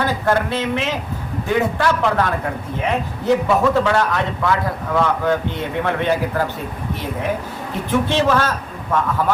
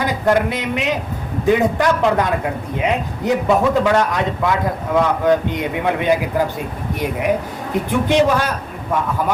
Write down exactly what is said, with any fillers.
करने में दृढ़ता प्रदान करती है। ये बहुत बड़ा आज पाठ विमल भैया की तरफ से किए गए कि चूंकि वह हमारे